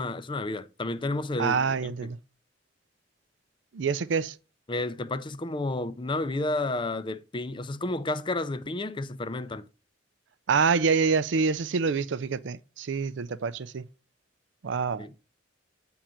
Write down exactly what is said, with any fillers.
es una bebida. También tenemos el Ah, ya tepache. entiendo. ¿Y ese qué es? El tepache es como una bebida de piña, o sea, es como cáscaras de piña que se fermentan. Ah, ya, ya, ya, sí, ese sí lo he visto, fíjate. Sí, del tepache, sí. Wow. Sí.